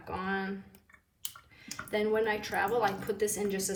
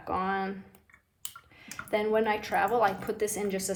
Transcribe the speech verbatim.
on. Then when I travel, I put this in just a